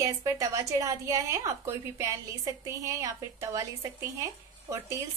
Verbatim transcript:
Gas पर तवा चढ़ा दिया है। आप कोई भी पैन ले सकते हैं या फिर तवा ले सकते हैं और तेल